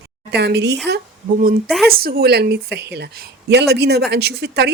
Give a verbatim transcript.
تعمليها بمنتهى السهولة المتسهلة. يلا بينا بقى نشوف الطريقة.